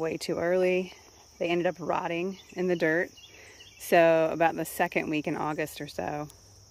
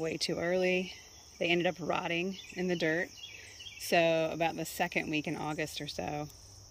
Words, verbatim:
way too early. They ended up rotting in the dirt. So about the second week in August or so,